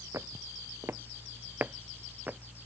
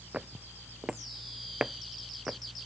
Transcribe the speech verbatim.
(no speech)